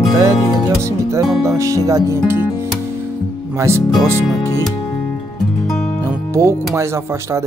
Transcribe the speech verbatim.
cemitério, ali é o cemitério. Vamos dar uma chegadinha aqui, mais próximo aqui. É um pouco mais afastado